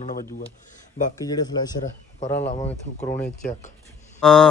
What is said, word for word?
ਵੱਜੂਗਾ। ਬਾਕੀ ਜਿਹੜੇ ਫਲੈਸ਼ਰ ਪਰਾਂ ਲਾਵਾਂਗੇ ਤੁਹਾਨੂੰ ਕਰਾਉਣੇ ਚੈੱਕ। ਹਾਂ